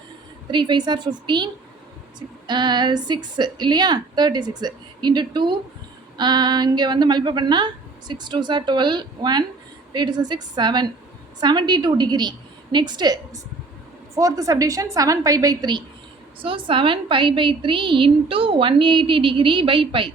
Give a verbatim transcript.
Three fives are fifteen, six இல்லையா, thirty six into two, இங்கே வந்து மல்டிப்ளை பண்ணால் six two sir twelve, one three two sir six, seven, seventy two degree. Next fourth subdivision seven by by three. So seven by by three into one eighty degree by by.